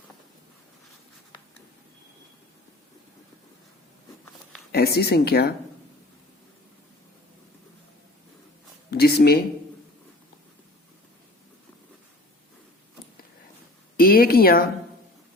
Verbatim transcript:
ऐसी संख्या जिसमें एक या